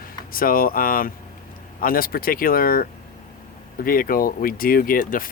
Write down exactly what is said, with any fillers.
So um, on this particular vehicle, we do get the